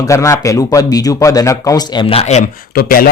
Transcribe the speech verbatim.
ઘરના પહેલું પદ, બીજું પદ અને કૌંસ એમના એમ. તો પહેલા